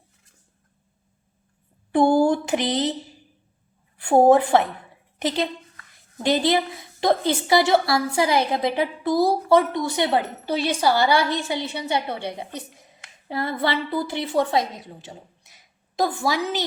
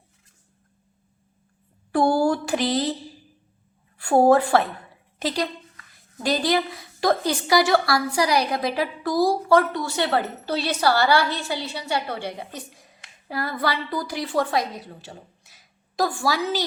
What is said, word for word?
To three four five, ठीक है, दे दिया। तो इसका जो आंसर आएगा बेटा टू और टू से बड़ी, तो ये सारा ही सोल्यूशन सेट हो जाएगा। इस one two three four five लिख लो, चलो। तो वन